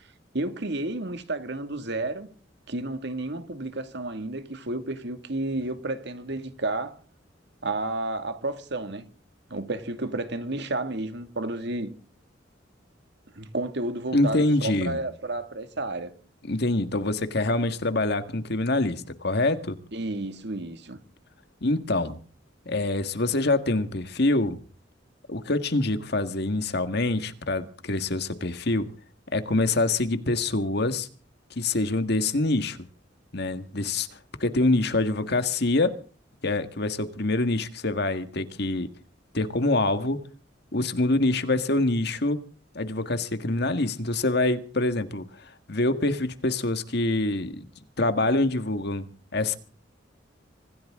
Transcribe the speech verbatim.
Eu criei um Instagram do zero, que não tem nenhuma publicação ainda, que foi o perfil que eu pretendo dedicar à, à profissão, né? O perfil que eu pretendo nichar mesmo, produzir conteúdo voltado Entendi. só para essa área. Entendi. Então você quer realmente trabalhar com criminalista, correto? Isso, isso. Então, eh, se você já tem um perfil, o que eu te indico fazer inicialmente para crescer o seu perfil é começar a seguir pessoas que sejam desse nicho, né? Desse, porque tem o nicho advocacia, que, é, que vai ser o primeiro nicho que você vai ter que ter como alvo. O segundo nicho vai ser o nicho advocacia criminalista. Então você vai, por exemplo, ver o perfil de pessoas que trabalham e divulgam essa